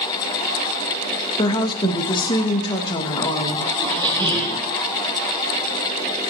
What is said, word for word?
Her husband with a soothing touch on her arm.